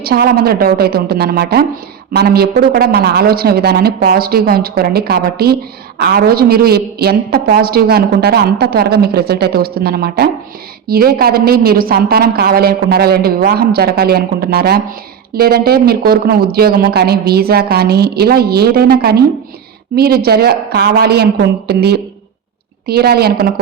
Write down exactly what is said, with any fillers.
చాలా మంది డౌట్ అయితే ఉంటుందన్నమాట. మనం ఎప్పుడు కూడా మన ఆలోచన విధానాన్ని పాజిటివ్గా ఉంచుకోరండి. కాబట్టి ఆ రోజు మీరు ఎంత పాజిటివ్గా అనుకుంటారో అంత త్వరగా మీకు రిజల్ట్ అయితే వస్తుందన్నమాట. ఇదే కాదండి, మీరు సంతానం కావాలి అనుకుంటున్నారా, లేదంటే వివాహం జరగాలి అనుకుంటున్నారా, లేదంటే మీరు కోరుకున్న ఉద్యోగము కానీ, వీసా కానీ, ఇలా ఏదైనా కానీ మీరు జరగ కావాలి అనుకుంటుంది, తీరాలి అనుకున్న